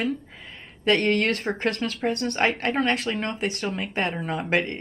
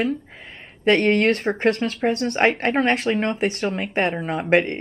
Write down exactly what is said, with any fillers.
that you use for Christmas presents. I, I don't actually know if they still make that or not, but